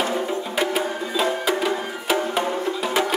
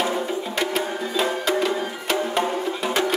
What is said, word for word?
(no speech)